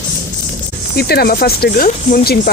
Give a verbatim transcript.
itu nama first gu munching